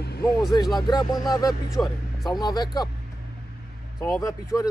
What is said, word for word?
nouăzeci la grabă, n-avea picioare. Sau n-avea cap. Sau avea picioare